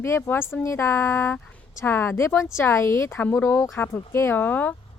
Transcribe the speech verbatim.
준비해 보았습니다. 자, 네 번째 아이 담으러 가 볼게요.